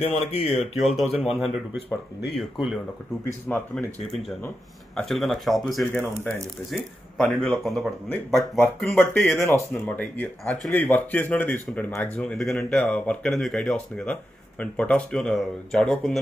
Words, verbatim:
మనకి twelve thousand one hundred rupees పడుతుంది. ఎక్కువ లేవండి, ఒక టూ పీసెస్ మాత్రమే నేను చేయించాను. యాక్చువల్గా నాకు షాప్లో సేల్కైనా ఉంటాయని చెప్పేసి పన్నెండు వేల కొంత పడుతుంది. బట్ వర్క్ని బట్టి ఏదైనా వస్తుంది అనమాట. యాక్చువల్గా ఈ వర్క్ చేసినట్టే తీసుకుంటాడు మాక్సిమం, ఎందుకంటే ఆ వర్క్ అనేది మీకు ఐడియా వస్తుంది కదా. అండ్ పొటాష్ జాడోక్ ఉందని